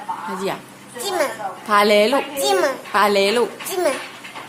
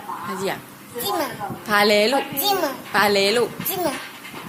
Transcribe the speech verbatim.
ဟာကြီးอ่ะကြည့်မယ်ဘာလဲလို့ကြည့်မယ်ဘာလဲလို့ကြည့်မယ်